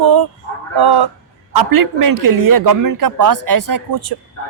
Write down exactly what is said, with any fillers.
को अपलिफ्टमेंट के लिए गवर्नमेंट के पास ऐसा कुछ